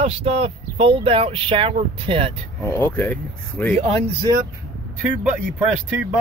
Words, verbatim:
Stuff, fold out shower tent. Oh, okay, sweet. You unzip two, but you press two buttons.